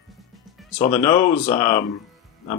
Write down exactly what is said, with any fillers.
So on the nose, um, I'm